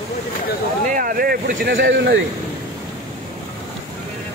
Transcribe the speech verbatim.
అదే ఇప్పుడు చిన్న సైజు ఉన్నది.